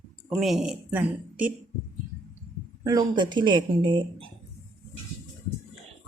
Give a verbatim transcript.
ก็แม่นั่นติดมันลงแต่ที่แรกนี่แหละ